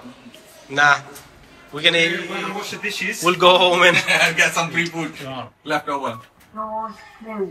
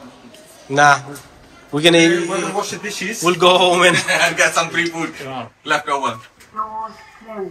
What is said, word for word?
Nah. We're gonna eat. We're gonna wash the dishes. We'll go home and, and get some free food. Left over.